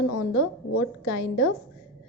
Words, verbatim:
on the what kind of